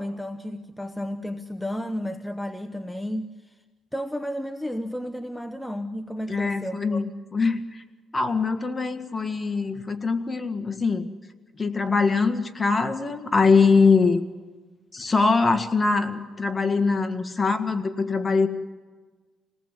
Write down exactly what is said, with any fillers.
Então tive que passar muito tempo estudando, mas trabalhei também. Então foi mais ou menos isso, não foi muito animado não. E como é que foi o É, foi, seu? foi. Ah, o meu também foi, foi tranquilo. Assim, fiquei trabalhando de casa, aí só acho que na, trabalhei na, no sábado, depois trabalhei